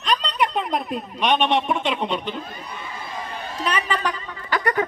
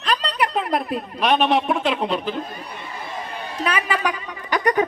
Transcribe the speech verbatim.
ಅಮ್ಮ ಕರ್ಕೊಂಡು ಬರ್ತೀನಿ. ನಾನು ನಮ್ಮ ಅಪ್ಪನ ಕರ್ಕೊಂಡು ಬರ್ತೀನಿ. ನಾನು ನಮ್ಮ ಅಕ್ಕ